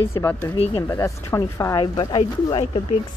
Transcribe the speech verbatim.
It's about the vegan, but that's twenty-five. But I do like a big